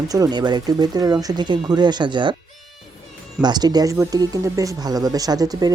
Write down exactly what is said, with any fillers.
চলুন এবার একটু ভেতরের অংশ থেকে ঘুরে আসা যাক। বাসটির ড্যাশবোর্ডটিকে কিন্তু বেশ ভালোভাবে সাজাতে পেরে